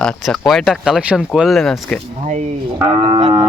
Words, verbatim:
আচ্ছা, কয়টা কালেকশন করলেন আজকে ভাই?